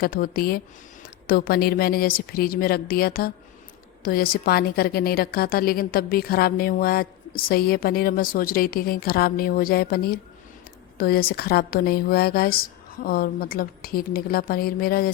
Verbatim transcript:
दिक्कत होती है। तो पनीर मैंने जैसे फ्रीज में रख दिया था, तो जैसे पानी करके नहीं रखा था, लेकिन तब भी ख़राब नहीं हुआ, सही है पनीर। मैं सोच रही थी कहीं ख़राब नहीं हो जाए पनीर, तो जैसे ख़राब तो नहीं हुआ है गाइस, और मतलब ठीक निकला पनीर मेरा।